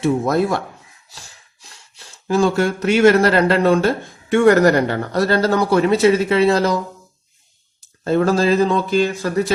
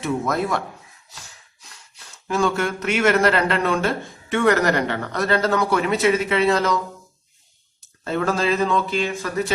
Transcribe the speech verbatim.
To Y one. ഇനി നോക്ക്, three വരുന്ന രണ്ടെണ്ണം ഉണ്ട്, ടു വരുന്ന രണ്ടെണ്ണം. അത് രണ്ടും നമുക്ക് ഒരുമിച്ച് എഴുതി കഴിഞ്ഞാലോ? ഇവിടെ നിന്ന് എഴുതി നോക്കിയേ, ശ്രദ്ധിച്ച്